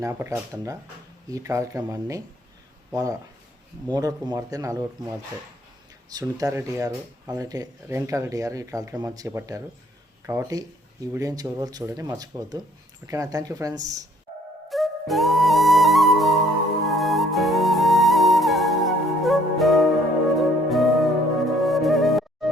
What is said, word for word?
జ్ఞాపకార్థంగా ఈ కార్యక్రమాన్ని వాళ్ళ మూడో కుమార్తె నాలుగో కుమార్తె సునీతారెడ్డి గారు అలాగే రేణుకారెడ్డి గారు ఈ కార్యక్రమాన్ని చేపట్టారు. కాబట్టి ఈ వీడియోని చివరి వరకు చూడండి, మర్చిపోవద్దు. ఓకేనా? Thank you friends.